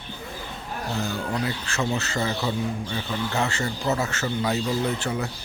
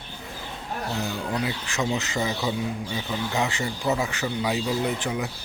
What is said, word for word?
অনেক সমস্যা। এখন এখন ঘাসের প্রোডাকশন নাই বললেই চলে।